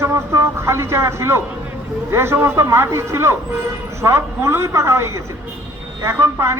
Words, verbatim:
সমস্ত খালি জায়গা ছিল, যে সমস্ত মাটি ছিল সবগুলোই পাকা হয়ে গেছে। এখন পানি